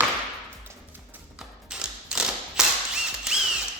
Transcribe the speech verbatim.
(no speech)